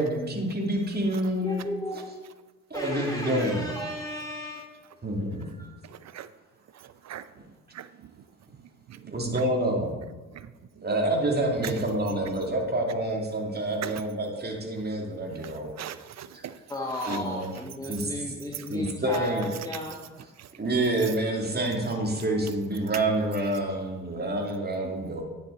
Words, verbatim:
拼拼拼拼，嗯 What's going on? Uh, I just haven't been coming on that much. I pop on sometimes, I've been on about fifteen minutes and I get off. Oh, you know, these, these, these times now. Yeah, man, the same conversation, be round and round, round and round and go.